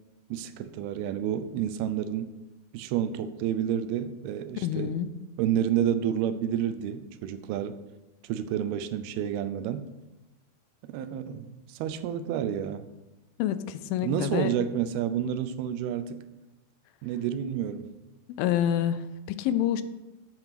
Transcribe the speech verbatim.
bir sıkıntı var. Yani bu insanların birçoğunu toplayabilirdi ve Hı işte hı. önlerinde de durulabilirdi çocuklar çocukların başına bir şeye gelmeden. Ee, Saçmalıklar ya. Evet, kesinlikle Nasıl ve olacak mesela bunların sonucu artık nedir bilmiyorum. e, peki bu